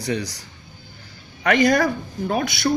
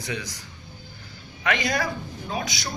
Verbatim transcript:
I have not shown